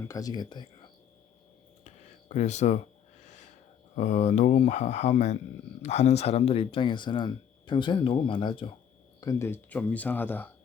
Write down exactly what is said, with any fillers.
가지겠다 이거. 그래서 어, 녹음하면 하는 사람들 입장에서는 평소에는 녹음 안 하죠. 근데 좀 이상하다.